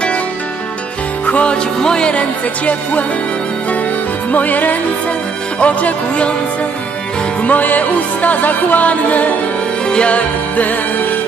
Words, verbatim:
Chodź w moje ręce ciepłe, w moje ręce oczekujące, w moje usta zachłanne jak deszcz.